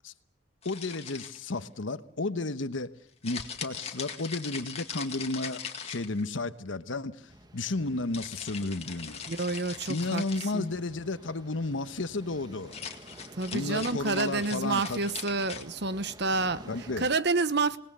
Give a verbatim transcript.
o derece saftılar, o derecede muhtaçlar, o derecede kandırılmaya şeyde müsaittiler. Sen düşün bunların nasıl sömürüldüğünü. Yo yo çok İnanılmaz haklısın. Derecede tabii bunun mafyası doğdu. Tabii bunlar canım, Karadeniz mafyası sonuçta. Tabii. Karadeniz mafyası